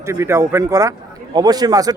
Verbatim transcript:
টিভিটা ওপেন করা, অবশ্যই মাসুদ